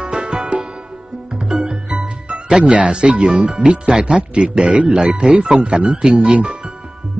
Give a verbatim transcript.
Các nhà xây dựng biết khai thác triệt để lợi thế phong cảnh thiên nhiên,